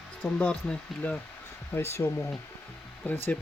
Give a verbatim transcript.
стандартне для ай сім. В принципі,